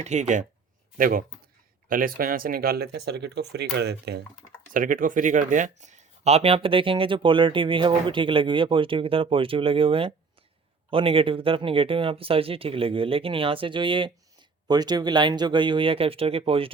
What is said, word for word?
ठीक है, देखो पहले इसको यहाँ से निकाल लेते हैं, सर्किट को फ्री कर देते हैं। सर्किट को फ्री कर दिया। आप यहाँ पे देखेंगे जो पोलरिटी भी है वो भी ठीक लगी हुई है, पॉजिटिव की तरफ पॉजिटिव लगे हुए हैं और निगेटिव की तरफ निगेटिव, यहाँ पे सारी चीज़ ठीक लगी हुई है। लेकिन यहाँ से जो ये पॉजिटिव की लाइन जो गई हुई है कैपेसिटर के पॉजिटिव